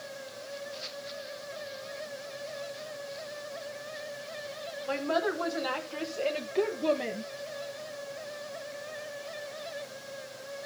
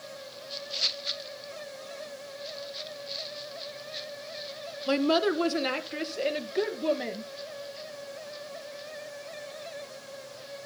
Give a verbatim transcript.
My mother was an actress and a good woman.